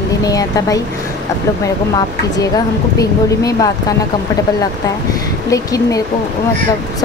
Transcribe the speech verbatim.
नहीं आता भाई, आप लोग मेरे को माफ़ कीजिएगा। हमको बेंगोली में बात करना कंफर्टेबल लगता है, लेकिन मेरे को मतलब